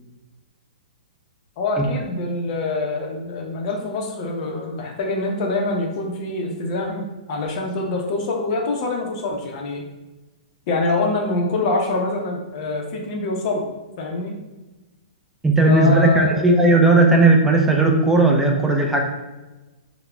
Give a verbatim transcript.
هو اكيد ال- المجال في مصر محتاج ان انت دايما يكون في التزام علشان تقدر توصل، ويا توصل يا ما توصلش يعني. يعني لو قلنا ان من كل عشرة مثلا آه، في اتنين بيوصلوا، فاهمني؟ انت بالنسبه لك يعني في اي رياضه تانية بتمارسها غير الكوره، ولا هي الكوره دي الحاجه؟